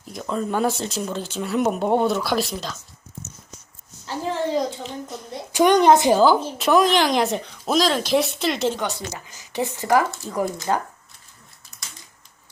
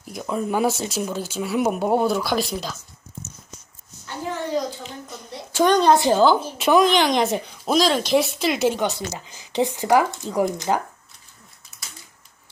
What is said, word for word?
이게 얼마나 쓸지 모르겠지만 한번 먹어보도록 하겠습니다. 안녕하세요. 저는 건데. 조용히 하세요. 조용히 하세요. 오늘은 게스트를 데리고 왔습니다. 게스트가 이거입니다.